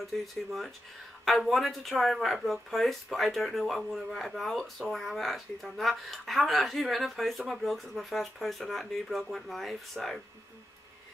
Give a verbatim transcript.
do too much. I wanted to try and write a blog post, but I don't know what I want to write about, so I haven't actually done that. I haven't actually written a post on my blog since my first post on that new blog went live, so